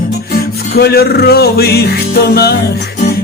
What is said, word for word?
в кольорових тонах